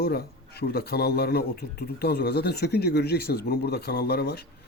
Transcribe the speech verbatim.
Sonra şurada kanallarına oturtturduktan sonra zaten sökünce göreceksiniz bunun burada kanalları var.